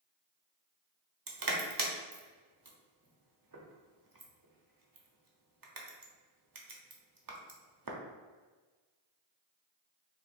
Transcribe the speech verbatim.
(no speech)